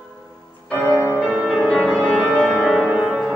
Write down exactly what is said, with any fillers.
(no speech)